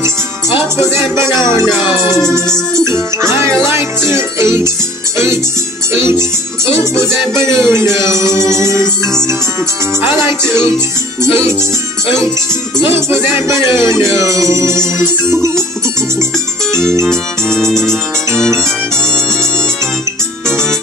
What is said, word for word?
Apple and banana. I like to eat, eat, eat apples and bananas. I like to eat, eat, eat apples and bananas.